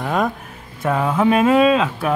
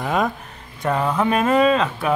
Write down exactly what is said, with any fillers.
자, 화면을 아까